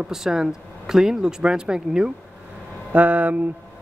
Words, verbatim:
percent clean, looks brand spanking new. Um,